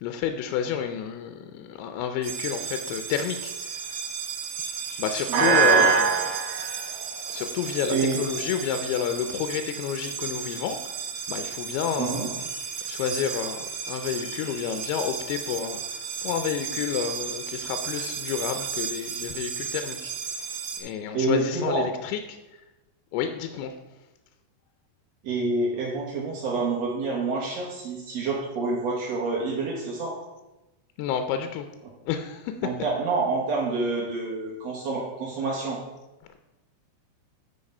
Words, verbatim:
le fait de choisir une, un véhicule en fait thermique. Bah surtout, euh, surtout via la technologie ou bien via le, le progrès technologique que nous vivons, bah, il faut bien euh, choisir un véhicule ou bien bien opter pour, pour un véhicule euh, qui sera plus durable que les, les véhicules thermiques. Et en et choisissant l'électrique, oui, dites-moi. Et éventuellement, ça va me revenir moins cher si, si j'opte pour une voiture euh, hybride, c'est ça? Non, pas du tout. En ter- non, en termes de, de consom- consommation.